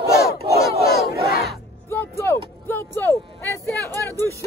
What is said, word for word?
Plou, plou, plou, plou, plou. Essa é a hora do show.